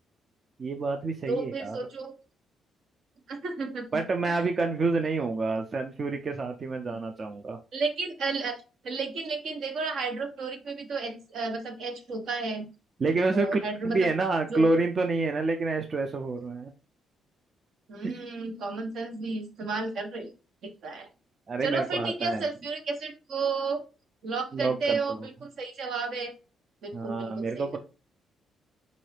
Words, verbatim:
ये बात भी तो सही है फिर यार। सोचो। बट मैं अभी कंफ्यूज नहीं होऊंगा, सल्फ्यूरिक के साथ ही मैं जाना चाहूंगा। लेकिन अ, लेकिन लेकिन देखो ना, हाइड्रोक्लोरिक में भी तो एच मतलब एच होता है। लेकिन उसमें तो हाइड्रो क्लोरीन भी है मतलब ना, जो क्लोरीन तो नहीं है ना, लेकिन H two S O four में है। हम्म कॉमन सेंस भी इस्तेमाल कर रही दिखता है। अरे चलो मेरे को फिर ठीक आता है, है। सल्फ्यूरिक एसिड को लॉक लॉक करते कर हो, दो। बिल्कुल सही जवाब है। बिल्कुल हाँ बिल्कुल मेरे को सही जवाब।